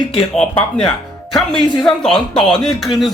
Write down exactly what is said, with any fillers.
เกรดออกปั๊บเนี่ยถ้ามีซีซั่นสองต่อนี่คือ